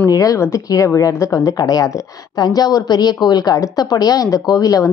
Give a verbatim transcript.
நிழல் வந்து கீழே விழறதுக்கு வந்து கிடையாது. தஞ்சாவூர் பெரிய கோவிலுக்கு அடுத்தபடியாக இந்த கோவிலை வந்து